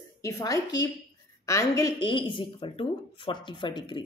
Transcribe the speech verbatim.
If I keep angle A is equal to forty-five degrees.